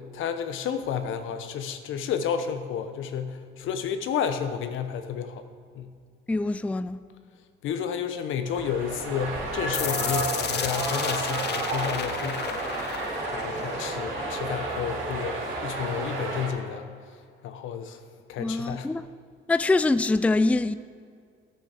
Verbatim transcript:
他这个生活安排的好，就是就是社交生活，就是除了学习之外的生活给你安排的特别好。嗯，比如说呢？比如说他就是每周有一次正式的会议，大家欢乐气氛，非常的吃吃饭，然后一群人一本正经的，然后开始吃饭。哦、那, 那确实值得一